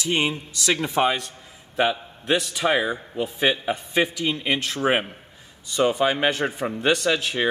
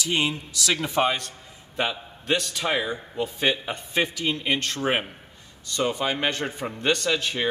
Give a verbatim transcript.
eighteen signifies that this tire will fit a fifteen inch rim. So if I measured from this edge here